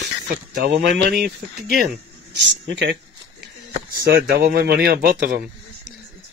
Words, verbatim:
Fuck, double my money fuck again. Okay. So I double my money on both of them.